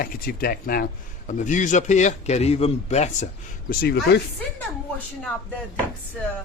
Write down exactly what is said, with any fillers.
executive deck now, and the views up here get even better. We'll see the booth. I've seen them washing up their decks. Uh